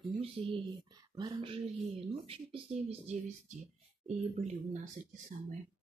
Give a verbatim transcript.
в музее, в оранжерее, ну, в общем, везде, везде, везде. И были у нас эти самые